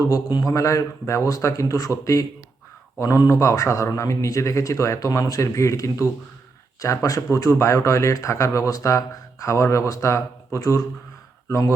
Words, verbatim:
বলবো কুম্ভ মেলার ব্যবস্থা কিন্তু সত্যি অনন্য বা অসাধারণ। আমি নিজে দেখেছি তো, এত মানুষের ভিড়, কিন্তু চারপাশে প্রচুর বায়ো টয়লেট, থাকার ব্যবস্থা, খাওয়ার ব্যবস্থা, প্রচুর লঙ্গর